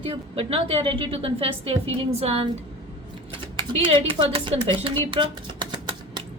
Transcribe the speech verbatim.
but now they are ready to confess their feelings and be ready for this confession, Libra.